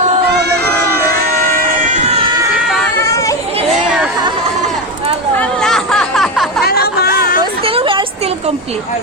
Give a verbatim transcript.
Hello, ma. Still, we are still complete.